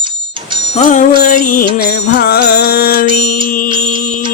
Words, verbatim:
आवडीन भावी